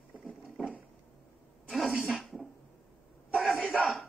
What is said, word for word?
高杉さん、高杉さん。